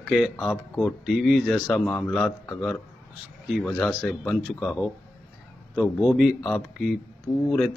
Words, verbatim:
कि आपको टीवी जैसा मामलात अगर उसकी वजह से बन चुका हो तो वो भी आपकी पूरे